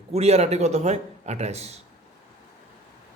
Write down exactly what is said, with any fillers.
কুড়ি আর আটে কত হয়? আঠাশ।